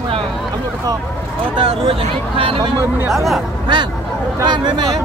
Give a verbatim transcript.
Ông lột cọ. Ô ta ruồi chẳng thích phan đấy. Phan. Phan với mẹ.